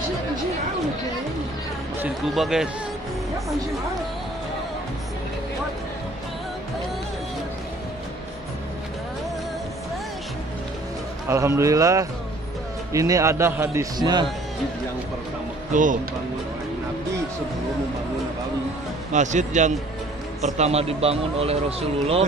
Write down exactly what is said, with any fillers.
Mesin kuba guys. Alhamdulillah ini ada hadisnya. Masjid yang pertama kali dibangun oleh Nabi sebelum membangun Nabawi. Masjid yang pertama dibangun oleh Rasulullah